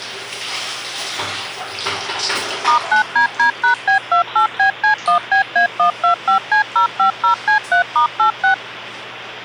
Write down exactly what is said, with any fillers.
(no speech)